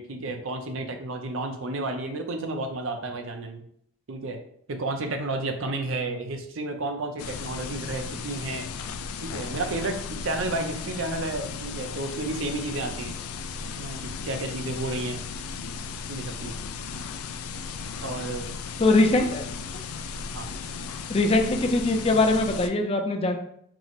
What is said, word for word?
ठीक है, कौन सी नई टेक्नोलॉजी लॉन्च होने वाली है, मेरे को इन सब में बहुत मजा आता है भाई जानने में। ठीक है, कि कौन सी टेक्नोलॉजी अपकमिंग है, हिस्ट्री में कौन कौन सी टेक्नोलॉजीज रह चुकी हैं। ठीक है, मेरा फेवरेट चैनल भाई हिस्ट्री चैनल है। ठीक है, तो उसमें भी सेम ही चीज़ें आती हैं, क्या क्या चीज़ें हो रही हैं, ये सब चीज़ें। और तो रिसेंट हाँ रिसेंटली किसी चीज़ के बारे में बताइए जो आपने जान